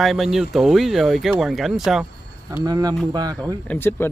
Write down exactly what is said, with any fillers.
Ai bao nhiêu tuổi rồi cái hoàn cảnh sao? Năm nay năm mươi ba tuổi. Em xích qua